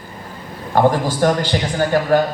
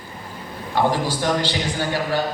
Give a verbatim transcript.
আমাদের বুঝতে হবে শেখ হাসিনাকে আমরা